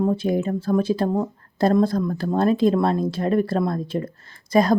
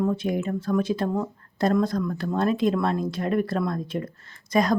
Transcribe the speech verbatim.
చేయడం సముచితము ధర్మసమ్మతము అని తీర్మానించాడు విక్రమాదిత్యుడు. సహ